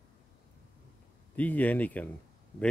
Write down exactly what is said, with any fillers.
Diejenigen,